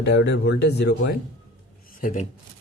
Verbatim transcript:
ডায়োডের voltage zero point seven.